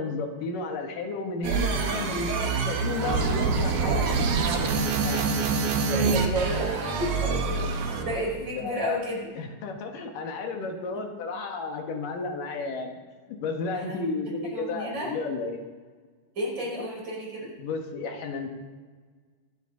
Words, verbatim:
ظابطينه على الحلو من هنا ده إفيه كبير قوي كده. انا عارف بس هو الصراحه كان معلق معايا يعني. بس لا انت كده كده ولا ايه؟ ايه تاني؟ قولي تاني كده. بصي احنا